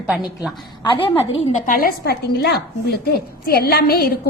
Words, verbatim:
பண்ணிக்கலாம். அதே மாதிரி இந்த கலர்ஸ் பாத்தீங்களா உங்களுக்கு எல்லாமே இருக்கும்.